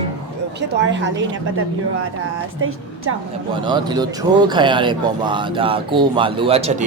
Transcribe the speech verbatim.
ဖြစ်သွားတဲ့ဟာလေးနဲ့ပတ်သက်ပြီးတော့ဒါ stage ကြောင့်ပေါ့နော်ဒီလိုထိုးခံရတဲ့ပုံမှာဒါကိုယ်မှလိုအပ်ချက်